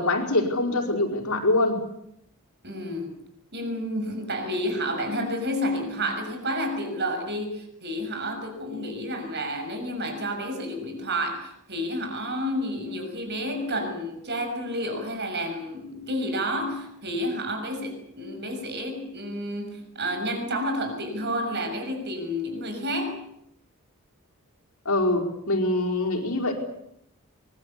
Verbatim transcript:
quán triệt không cho sử dụng điện thoại luôn. Ừm, nhưng tại vì họ bản thân tôi thấy xài điện thoại tôi thấy quá là tiện lợi đi, thì họ tôi cũng nghĩ rằng là nếu như mà cho bé sử dụng điện thoại thì họ nhiều, nhiều khi bé cần tra tư liệu hay là làm cái gì đó thì họ bé sẽ bé sẽ um, uh, nhanh chóng và thuận tiện hơn là bé đi tìm những người khác. Ừ, mình nghĩ như vậy.